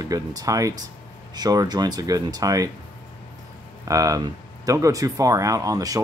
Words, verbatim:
good and tight. Shoulder joints are good and tight. Um, don't go too far out on the shoulder.